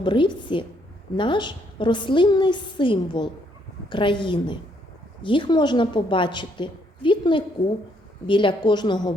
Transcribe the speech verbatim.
обривці наш рослинний символ країни. Їх можна побачити в квітнику, біля кожного